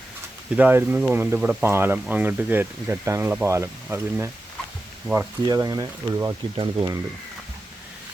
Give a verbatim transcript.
ഇതായിരുന്നു തോന്നുന്നുണ്ട് ഇവിടെ പാലം, അങ്ങോട്ട് കെട്ടാനുള്ള പാലം. അത് പിന്നെ വർക്ക് ചെയ്യാതെ അങ്ങനെ ഒഴിവാക്കിയിട്ടാണ് തോന്നുന്നുണ്ട്.